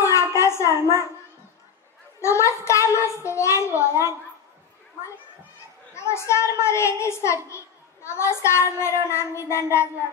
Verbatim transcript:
शर्मा नमस्कार मैं श्रेयांश गोलन नमस्कार मैं रेनिश खड़गी नमस्कार मेरा नाम भी धनराज।